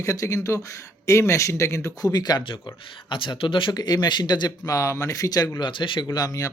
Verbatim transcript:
ক্ষেত্রে কিন্তু এই মেশিনটা কিন্তু খুবই কার্যকর। আচ্ছা, তো দর্শক এই মেশিনটা যে মানে ফিচারগুলো আছে সেগুলো আমি